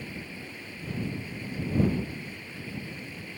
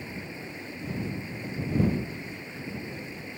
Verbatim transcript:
(no speech)